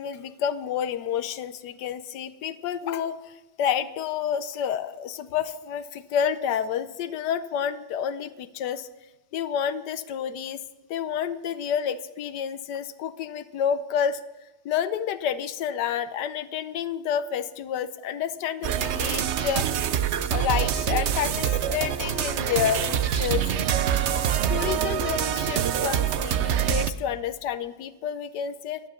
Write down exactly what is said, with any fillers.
will become more emotions. We can see people who try to su- superficial travels, they do not want only pictures, they want the stories, they want the real experiences, cooking with locals, learning the traditional art and attending the festivals, understanding the village uh, rights and participating in their rituals. Tourism brings different ways to understanding people, we can say.